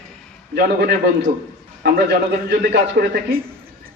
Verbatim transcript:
জনগণের বন্ধু, আমরা জনগণের জন্য কাজ করে থাকি।